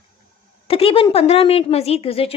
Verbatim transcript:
तकरीबन पंद्रह मिनट मज़ीद गुजर